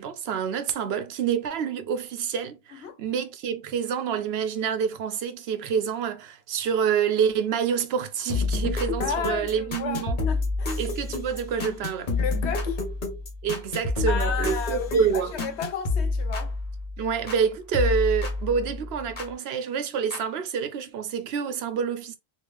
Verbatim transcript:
pense à un autre symbole qui n'est pas lui officiel, Mhm. mais qui est présent dans l'imaginaire des Français, qui est présent euh, sur euh, les maillots sportifs, qui est présent sur Ah, euh, je les vois. monuments. Est-ce que tu vois de quoi je parle? Le coq? Exactement, le Ah oui, coq au ah, loin. j'y avais pas pensé, tu vois. Ouais, bah écoute, euh, bon, au début quand on a commencé à échanger sur les symboles, c'est vrai que je pensais que aux symboles officiels.